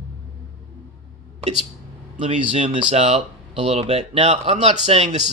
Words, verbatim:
It's, let me zoom this out a little bit. Now, I'm not saying this is